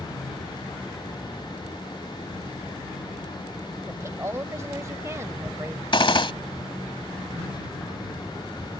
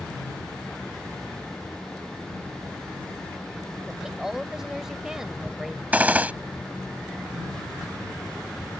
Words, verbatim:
Take all the prisoners you can for free.